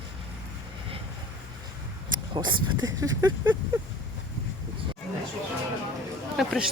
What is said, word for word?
Господи. Ми прийшли